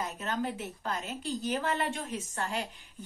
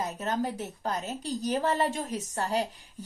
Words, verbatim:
diagram में देख पा रहे हैं कि ये वाला जो हिस्सा है